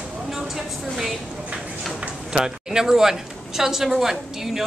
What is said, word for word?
No tips for me. Time. Number one. Challenge number one. Do you know